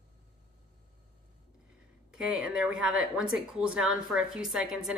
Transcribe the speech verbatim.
Okay, and there we have it. Once it cools down for a few seconds and